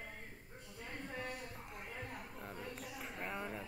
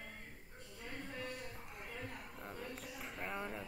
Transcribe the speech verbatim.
Got it. Brown.